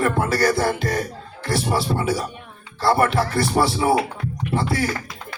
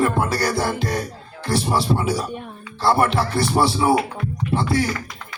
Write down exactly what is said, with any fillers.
పండుగ ఏదంటే క్రిస్మస్ పండుగ. కాబట్టి ఆ క్రిస్మస్ను ప్రతి